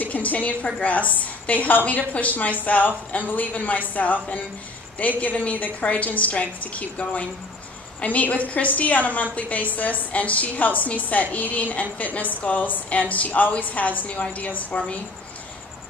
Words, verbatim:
to continue to progress. They help me to push myself and believe in myself, and they've given me the courage and strength to keep going. I meet with Christy on a monthly basis, and she helps me set eating and fitness goals, and she always has new ideas for me.